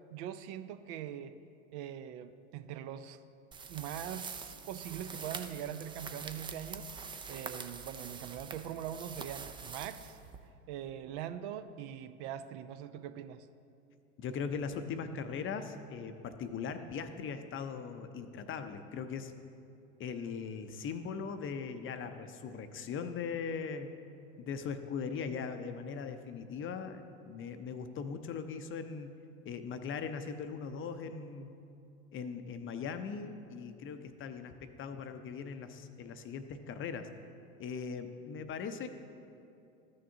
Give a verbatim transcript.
Yo siento que eh, entre los más posibles que puedan llegar a ser campeones este año, eh, bueno, en el campeonato de Fórmula uno serían Max, eh, Lando y Piastri. No sé, ¿tú qué opinas? Yo creo que en las últimas carreras, eh, en particular, Piastri ha estado intratable. Creo que es el símbolo de ya la resurrección de, de su escudería, ya de manera definitiva. Me, me gustó mucho lo que hizo en eh, McLaren haciendo el uno dos en, en, en Miami, y creo que está bien aspectado para lo que viene en las, en las siguientes carreras. Eh, me parece